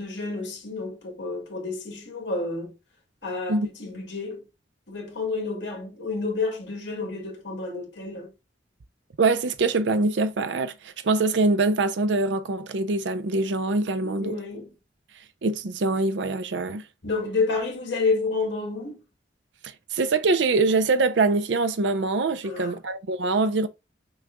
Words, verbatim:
de jeunes aussi, donc pour, euh, pour des séjours euh, à Mm. petit budget. Vous pouvez prendre une auberge, une auberge de jeunes au lieu de prendre un hôtel. Ouais, c'est ce que je planifiais faire. Je pense que ce serait une bonne façon de rencontrer des, am- des gens également, d'autres Oui. étudiants et voyageurs. Donc de Paris, vous allez vous rendre où? C'est ça que j'ai, j'essaie de planifier en ce moment. J'ai comme Ah, un mois environ